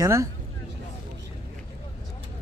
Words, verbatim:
है ना।